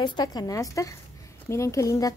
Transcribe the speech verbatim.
esta canasta. Miren qué linda